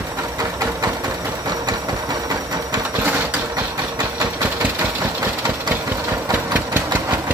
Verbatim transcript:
(no speech)